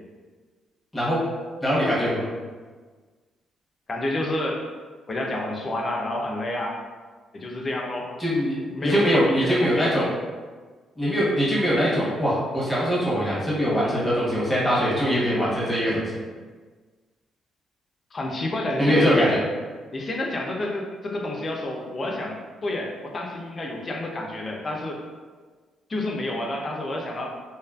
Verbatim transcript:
然后然后你感觉什么？感觉就是我要讲很酸啊，然后很累啊，也就是这样咯。就你你就没有你就没有那种，你没有你就没有那种哇！我小时候做两次没有完成的东西，我现在大学终于可以完成这一个东西。很奇怪的，你没有这种感觉？你现在讲这个这个东西要说，我要想，对耶，我当时应该有这样的感觉的，但是就是没有啊。但是我要想到。